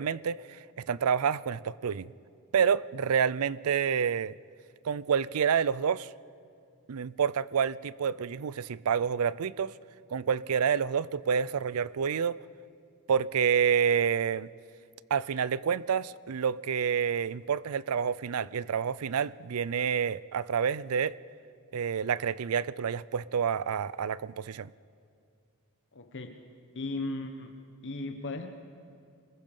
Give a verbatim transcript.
están trabajadas con estos plugins. Pero realmente con cualquiera de los dos, no importa cuál tipo de plugin uses, si pagos o gratuitos, con cualquiera de los dos tú puedes desarrollar tu oído, porque al final de cuentas lo que importa es el trabajo final, y el trabajo final viene a través de eh, la creatividad que tú le hayas puesto a, a- a la composición. Ok. Y, y puedes